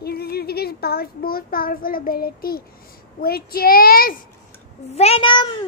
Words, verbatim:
He is using his power, most powerful ability, which is Venom.